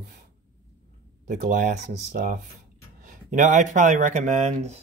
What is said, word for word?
the glass and stuff. You know, I'd probably recommend